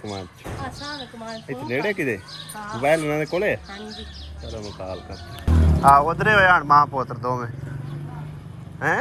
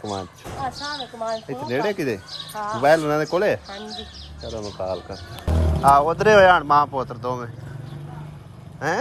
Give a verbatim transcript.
ਕਮਾਨ ਚ ਆਸਾਨ ਕਮਾਨ ਇੱਥੇ ਨੇੜੇ ਕਿਦੇ ਮੋਬਾਈਲ ਉਹਨਾਂ ਦੇ ਕੋਲੇ ਹਾਂਜੀ ਚਲੋ ਮੈਂ ਕਾਲ ਕਰ ਆ ਉਧਰੇ ਹੋਏ ਹਣ ਮਾਂ ਪੁੱਤਰ ਦੋਵੇਂ